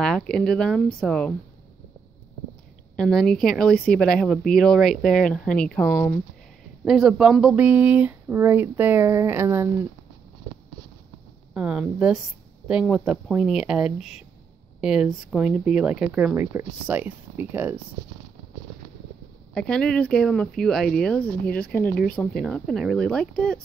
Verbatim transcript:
black into them, so. And then you can't really see, but I have a beetle right there and a honeycomb. There's a bumblebee right there, and then um, this thing with the pointy edge is going to be like a Grim Reaper's scythe, because I kind of just gave him a few ideas and he just kind of drew something up and I really liked it.